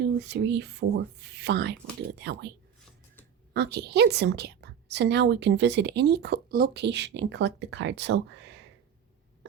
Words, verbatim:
two, three, four, five. We'll do it that way. Okay, handsome Kip. So now we can visit any location and collect the card. So